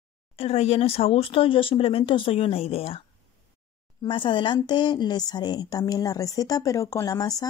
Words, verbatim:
El relleno es a gusto, yo simplemente os doy una idea. Más adelante les haré también la receta, pero con la masa